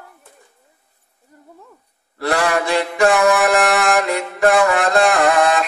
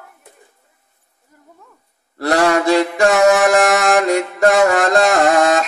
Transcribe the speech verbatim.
لا ضد ولا ند ولا